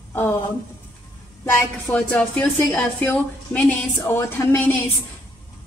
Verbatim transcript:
uh, like for the few, uh, few minutes or ten minutes,